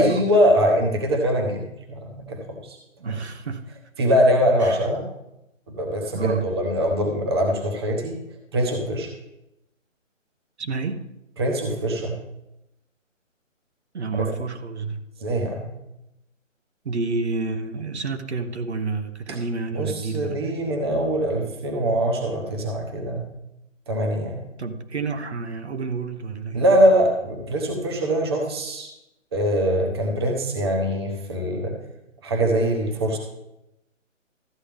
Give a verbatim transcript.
ايوه انت كده فعلا جيمر كده خلاص. في بقى لعبه انا بعشقها بس بجد والله من افضل الالعاب اللي شفتها في حياتي، برنس اوف بيرشا. اسمها ايه؟ برنس اوف بيرشا. لا ما اعرفهاش خالص دي. ازاي يعني؟ دي سنة كام طيب ولا كانت قديمة يعني ولا بص جديدة؟ دي من اول ألفين وعشرة تسعة كده تمانية. طب ايه نوعها يعني اوبن وورلد ولا لا ايه؟ لا لا برنس اوف بيرشا ده شخص آه، كان برنس يعني في ال- حاجه زي الفرصه